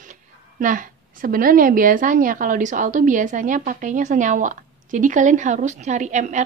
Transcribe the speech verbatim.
Nah, sebenarnya biasanya kalau di soal tuh biasanya pakainya senyawa. Jadi kalian harus cari M R